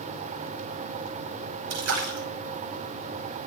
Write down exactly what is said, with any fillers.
(no speech)